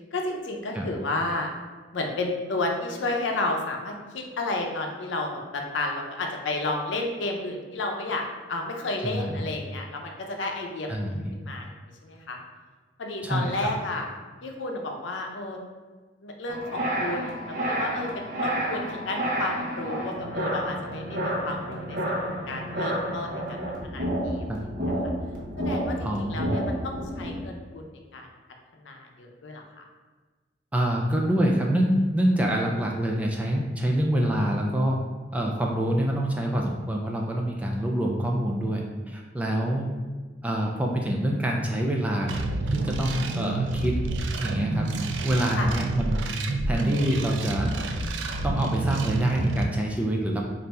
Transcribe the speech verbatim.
ก็จริง ๆ ก็ถครับ ือว่า เหมือนเป็นตัวที่ช่วยให้เราสามารถคิดอะไรตอนที่เราตัน ๆ เราก็อาจจะไปลองเล่นเกมอื่นที่เราไม่อยาก อ่า ไม่เคยใชเล่น อะไรอ่ ย่างเงี้ย แล้วมันก็จะได้ไอเดีใยชใหม่ ๆ ขึ้น่ มา อย่างงี้ใช่ไหมคะ พอดีใชต่อนแรครับ กอะที่คุณน่ะบอกว่า เออ น เรื่องของทุน เราก็นึกว่า เออ เป็นต้นทุนทางด้านความรู้ว่าแบบ เออ เราอาจจะไม่ได้มีความรู้ในส่วนของการเริ่มต้นในการพัฒนาเกม ครอะไับ รอย่างเงี้ยค่ะ แสดงว่าจอ๋ริง ๆ แล้วเนี่ยมันอ ต้องใช้เงินทุนในการพัฒนาเยอะด้วยเหรอคะ? อ่า ก็ด้วยครับ เนื่อง เนื่องจากอันหลัก ๆ เลยเนี่ยใช้ ใช้เรื่องเวลา แล้วก็ เอ่อ ความรู้เนี่ยก็ต้องใช้พอสมควร เพราะเราก็ต้องมีการรวบรวมข้อมูลด้วย แล้ว เอ่อ พอไปถึงเรื่องการใช้เวลาที่จะต้อง เอ่อ คิด อย่างเงี้ยครับ เวลาค่ตรงเนี้ยะ มัน แทนที่เราจะต้องเอาไปสร้างรายได้ในการใช้ชีวิต หรือเรา